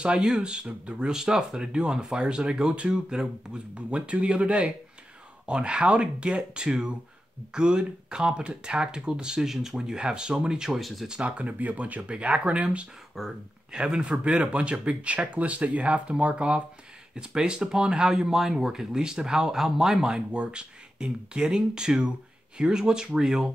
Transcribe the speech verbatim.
I use, the, the real stuff that I do on the fires that I go to, that I was, went to the other day, on how to get to good, competent, tactical decisions when you have so many choices. It's not going to be a bunch of big acronyms or, heaven forbid, a bunch of big checklists that you have to mark off. It's based upon how your mind works, at least of how, how my mind works, in getting to, here's what's real,